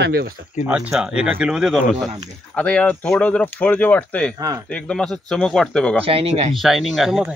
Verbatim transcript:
आंबे बसतात. अच्छा, एका किलो मध्ये दोन बसतात. आता या थोडं जरा फळ जे वाटतंय ते एकदम असं चमक वाटतंय बघा, शायनिंग आहे, शायनिंग आहे.